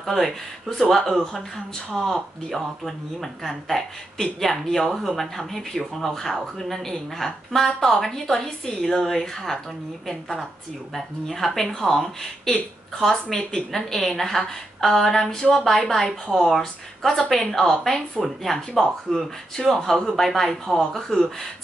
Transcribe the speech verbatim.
ก็เลยรู้สึกว่าเออค่อนข้างชอบ Dior ตัวนี้เหมือนกันแต่ติดอย่างเดียวก็คือมันทำให้ผิวของเราขาวขึ้นนั่นเองนะคะมาต่อกันที่ตัวที่สี่เลยค่ะตัวนี้เป็นตลับจิ๋วแบบนี้ค่ะเป็นของ It Cosmetic นั่นเองนะคะเอ่อนางมีชื่อว่า Bye Bye Pores ก็จะเป็นเอ่อแป้งฝุ่นอย่างที่บอกคือชื่อของเขาคือ Bye Bye Pore ก็คือ